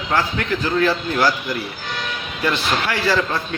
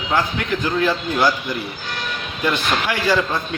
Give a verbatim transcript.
પ્રાથમિક જરૂરિયાતની વાત કરીએ ત્યારે સફાઈ જ્યારે પ્રાથમિક